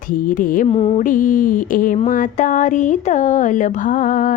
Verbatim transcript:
ધીરે મૂડી એમાં તારી તલભાર.